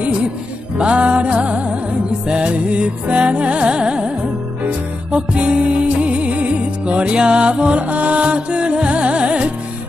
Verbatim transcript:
Bárányfelhők felett, a két karjával átölelt,